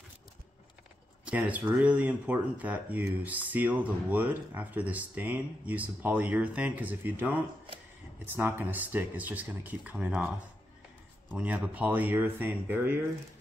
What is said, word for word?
And it's really important that you seal the wood after the stain. Use some polyurethane, because if you don't, it's not going to stick. It's just going to keep coming off. When you have a polyurethane barrier,